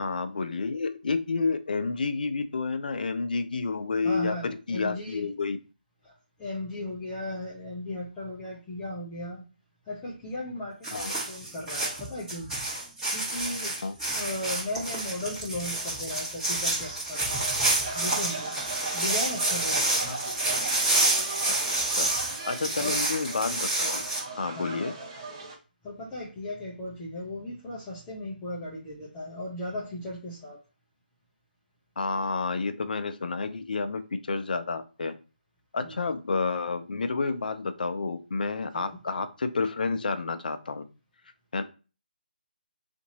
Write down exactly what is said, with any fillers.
हाँ, आप बोलिए ये एक ये एमजी की भी तो है ना, एमजी की हो गई हाँ या हाँ, फिर किया एमजी की हो गई। एमजी हो गया, एमजी हेक्टर हो गया, किया हो गया। आजकल किया भी मार्केट में हाँ परफॉर्म कर रहा है, पता है क्यों? क्योंकि हाँ नए नए मॉडल्स लॉन्च कर दे रहा है किया के आसपास। देखो डिजाइन अच्छा दे रहा है। अच्छा अच्छा, चलो और मुझे एक बात बताओ। हाँ बोलिए। और पता है किया की एक और चीज़ है, वो भी थोड़ा सस्ते में ही पूरा गाड़ी दे देता है और ज़्यादा फीचर्स के साथ। हाँ, ये तो मैंने सुना है कि किया में फीचर्स ज्यादा आते हैं। अच्छा, हाँ ब- मेरे को एक बात बताओ, मैं जी। आप आपसे प्रेफरेंस जानना चाहता हूँ, है